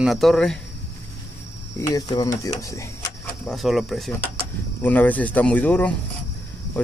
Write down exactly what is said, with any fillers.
una torre y este va metido así, va a sola presión. Una vez está muy duro,